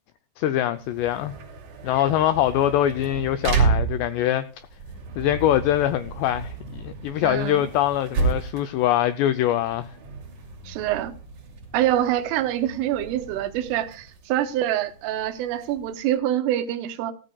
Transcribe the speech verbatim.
是这样是这样。然后他们好多都已经有小孩，就感觉时间过得真的很快，一一不小心就当了什么叔叔啊、舅舅啊。是，而且我还看到一个很有意思的，就是说是呃，现在父母催婚会跟你说，